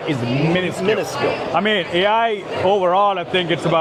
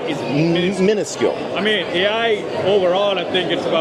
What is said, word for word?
is minuscule. minuscule. I mean, A I overall, I think it's about